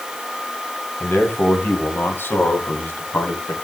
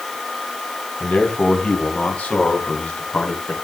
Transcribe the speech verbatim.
and therefore he will not sorrow for his departed friend.